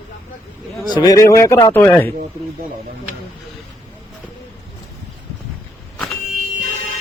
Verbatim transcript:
ਸਵੇਰੇ ਹੋਇਆ ਕਿ ਰਾਤ ਹੋਇਆ ਇਹ?